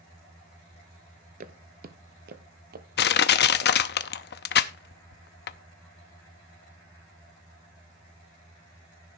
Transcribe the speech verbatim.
(no speech)